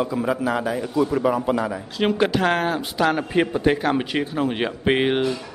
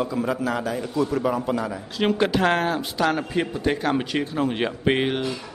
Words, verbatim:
cầm rất na đấy, cùi bùi bờ rong pon na đấy. Nhưng cái tha stan phiệpประเทศ Campuchia ក្នុងរយៈពេល